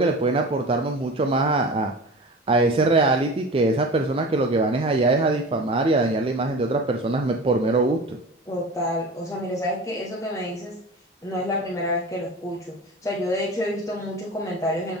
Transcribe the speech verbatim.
que le pueden aportarnos mucho más a, a, a ese reality que esas personas que lo que van es allá es a difamar y a dañar la imagen de otras personas me- por mero gusto. Total, o sea, mire, sabes que eso que me dices no es la primera vez que lo escucho. O sea, yo de hecho he visto muchos comentarios en